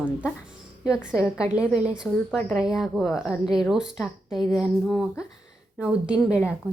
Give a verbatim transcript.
ಅಂತ. ಇವಾಗ ಸ ಕಡಲೆಬೇಳೆ ಸ್ವಲ್ಪ ಡ್ರೈ ಆಗೋ ಅಂದರೆ ರೋಸ್ಟ್ ಆಗ್ತಾಯಿದೆ ಅನ್ನೋವಾಗ ನಾವು ಉದ್ದಿನಬೇಳೆ ಹಾಕ್ಕೊತೀವಿ.